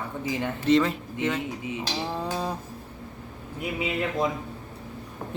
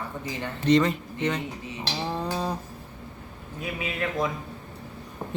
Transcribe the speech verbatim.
ก็ดีนะดีไหมดีไหมดีอ๋อนี่มีเจ้าคน